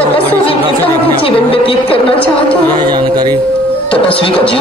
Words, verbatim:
तपस्वी का जीवन